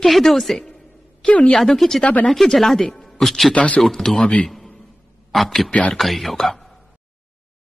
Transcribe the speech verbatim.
कह दो उसे कि उन यादों की चिता बना के जला दे। उस चिता से उठ धुआं भी आपके प्यार का ही होगा।